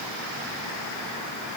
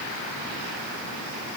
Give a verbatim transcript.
(no speech)